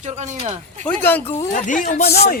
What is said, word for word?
picture kanina. Hoy, gago! Di, umanoy!